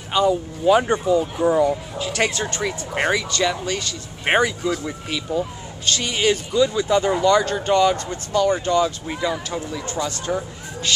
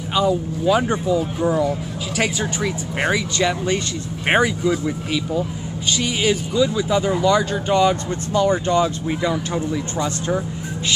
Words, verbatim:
a wonderful girl. She takes her treats very gently. She's very good with people. She is good with other larger dogs. With smaller dogs, we don't totally trust her.